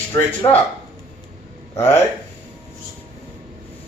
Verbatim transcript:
stretch it out. All right.